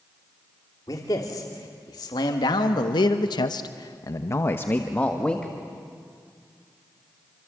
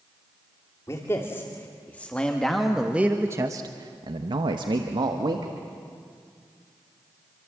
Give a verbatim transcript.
With this he slammed down the lid of the chest, and the noise made them all wink.